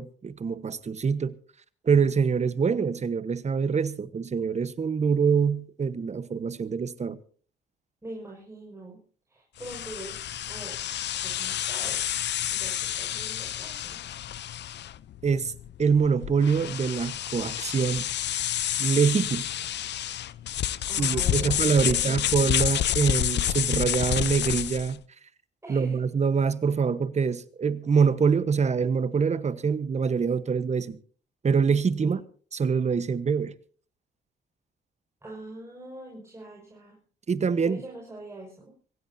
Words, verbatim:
eh, como pastucito. Pero el Señor es bueno, el Señor le sabe el resto, el Señor es un duro en la formación del Estado. Me imagino. Pero entonces, a ver, ¿qué es un Estado? Ya que está haciendo caso. Es el monopolio de la coacción legítima. Y esa Ah, palabrita ponla en subrayada en negrilla, no más, no más, por favor, porque es eh, monopolio, o sea, el monopolio de la coacción, la mayoría de autores lo dicen, pero legítima solo lo dice Weber. ah, ya, ya. Y Ve, yo también, no sabía eso.